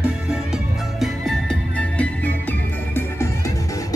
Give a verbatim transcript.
(no speech)